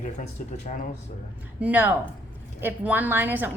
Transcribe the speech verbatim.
difference to the channels? Or? No. If one line isn't